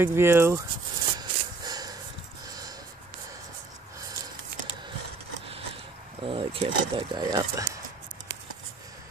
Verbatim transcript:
Big view. Oh, I can't put that guy up.